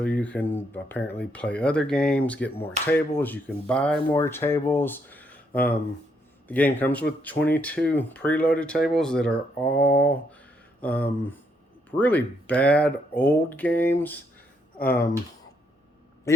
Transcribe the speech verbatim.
So you can apparently play other games, get more tables. You can buy more tables. Um, the game comes with twenty-two preloaded tables that are all um, really bad old games. Um,